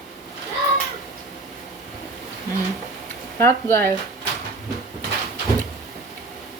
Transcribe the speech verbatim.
Mm. That's like